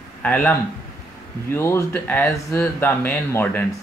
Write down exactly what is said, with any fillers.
alum used as the main mordants.